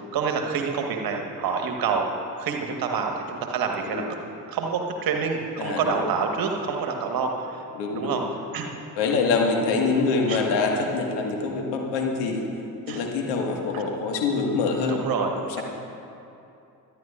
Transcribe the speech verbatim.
Có nghĩa là khi những công việc này họ yêu cầu khi mà chúng ta vào thì chúng ta phải làm việc ngay lập tức, không có cái training, không có đào tạo trước, không có đào tạo lâu, Đúng, đúng đúng. không? Với lại là mình thấy những người mà đã chấp nhận làm những công việc bấp bênh thì tức là cái đầu óc của họ có xu hướng mở hơn, Đúng rồi. trong sạch.